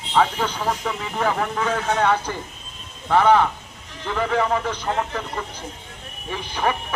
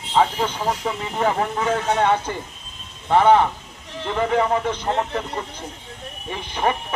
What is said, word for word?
আজকে সমস্ত মিডিয়া বন্ধুরা এখানে আছে, তারা যেভাবে আমাদের সমর্থন করছে এই সত্য